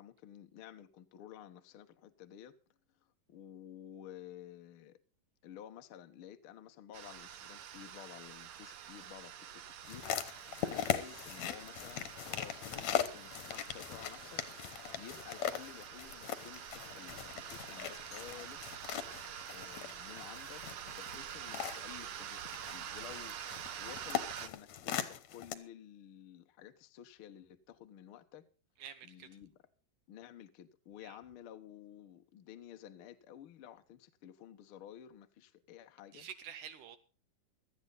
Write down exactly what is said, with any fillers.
ممكن نعمل كنترول على نفسنا في الحتة ديت. واللي هو مثلا لقيت انا مثلا بقعد على الانستجرام كتير، بقعد على الفيس كتير، بقعد على التيك توك كتير، شايف ان هو مثلا تسيطر على نفسك يبقى الحل الوحيد انك تمسح الابلكيشن ده خالص من عندك، بحيث انك تقلل التجربة. ولو وصل انك تمسح كل الحاجات السوشيال اللي بتاخد من وقتك نعمل كده. يبقى نعمل كده. ويا عم لو الدنيا زنقت قوي، لو هتمسك تليفون بزراير مفيش في اي دي حاجة، فكرة حلوة والله.